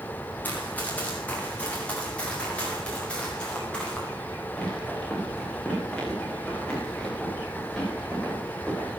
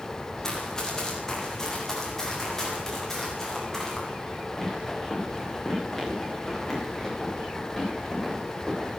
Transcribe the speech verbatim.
(no speech)